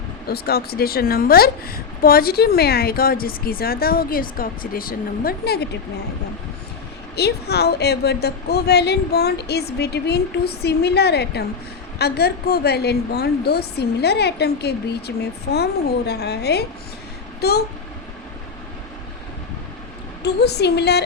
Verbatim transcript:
तो उसका oxidation number positive में आएगा और जिसकी ज़्यादा होगी उसका ऑक्सीडेशन नंबर नेगेटिव में आएगा। If how ever the covalent bond is between two similar atom, अगर कोवैलेंट बॉन्ड दो सिमिलर एटम के बीच में फॉर्म हो रहा है तो टू सिमिलर